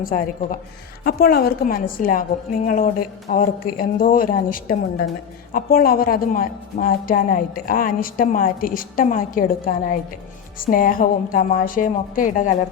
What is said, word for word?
സംസാരിക്കുക. അപ്പോൾ അവർക്ക് മനസ്സിലാകും നിങ്ങളോട് അവർക്ക് എന്തോ ഒരു അനിഷ്ടമുണ്ടെന്ന്. അപ്പോൾ അവർ അത് മാറ്റാനായിട്ട്, ആ അനിഷ്ടം മാറ്റി ഇഷ്ടമാക്കിയെടുക്കാനായിട്ട് സ്നേഹവും തമാശയും ഒക്കെ ഇടകലർത്തി